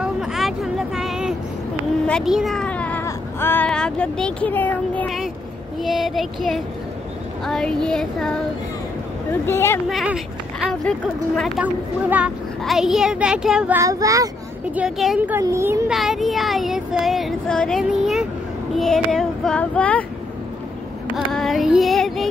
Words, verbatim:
आज हम लोग आए मदीना और आप लोग देख ही रहे होंगे हैं, ये देखिए और ये सब। रुकिए मैं आप लोग को घुमाता हूँ पूरा। ये बैठे बाबा जो कि इनको नींद आ रही है, ये सो सो रहे नहीं है। ये बाबा और ये